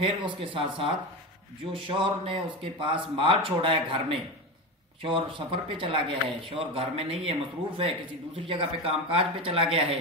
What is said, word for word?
फिर उसके साथ साथ जो शौहर ने उसके पास माल छोड़ा है घर में, शौहर सफ़र पे चला गया है, शौहर घर में नहीं है, मसरूफ़ है, किसी दूसरी जगह पे कामकाज पे चला गया है,